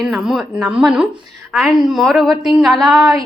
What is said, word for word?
నమ్ము నమ్మను and more over thing అలా